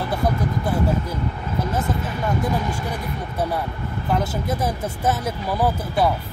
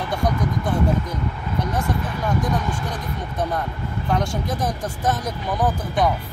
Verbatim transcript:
دخلت ضدها يبهدلني. فللاسف احنا عندنا المشكله دي في مجتمعنا، فعلشان كده انت تستهلك مناطق ضعف.